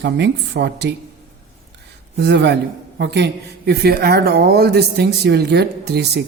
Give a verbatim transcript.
coming forty. This is the value. Okay, if you add all these things, you will get three hundred sixty.